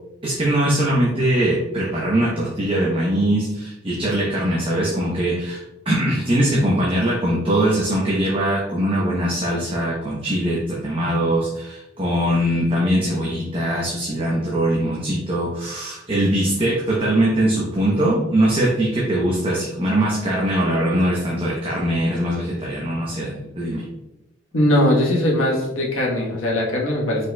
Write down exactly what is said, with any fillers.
Es que no es solamente preparar una tortilla de maíz y echarle carne, ¿sabes? Como que tienes que acompañarla con todo el sazón que lleva, con una buena salsa, con chiles tatemados, con también cebollita, su cilantro, limoncito. El bistec totalmente en su punto. No sé a ti qué te gusta, si comer más carne o la verdad no eres tanto de carne, eres más vegetariano, no sé, dime. No, yo sí soy más de carne, o sea, la carne me parece